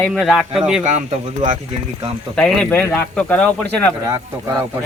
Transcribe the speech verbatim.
એમને રાખ તો બે કામ તો બધું આખી જિંદગી કામ તો તઈને બેન રાખ તો કરાવવો પડશે ને આપણે રાખ તો કરાવવો પડશે